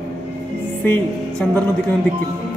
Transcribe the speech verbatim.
C ചന്ദ്രൻ ഉദിക്കുന്ന ദിക്കിൽ.